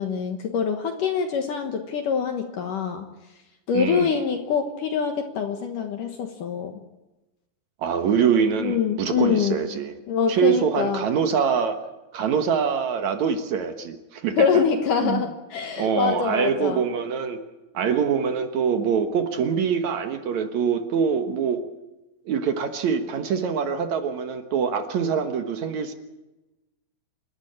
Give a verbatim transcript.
는 그거를 확인해 줄 사람도 필요하니까 음. 의료인이 꼭 필요하겠다고 생각을 했었어. 아, 의료인은 음, 무조건 음. 있어야지. 어, 최소한 그러니까. 간호사, 간호사라도 있어야지. 그러니까. 어, 맞아, 알고 맞아. 보면은, 알고 보면은 또 뭐 꼭 좀비가 아니더라도 또 뭐 이렇게 같이 단체 생활을 하다 보면은 또 아픈 사람들도 생길 수